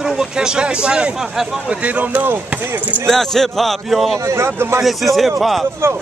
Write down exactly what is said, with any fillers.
That's it. But they don't know. That's hip hop, y'all. This is hip hop.